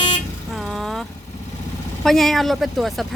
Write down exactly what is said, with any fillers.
อ๋อพ่อใหญ่เอารถไปตรวจสภาพ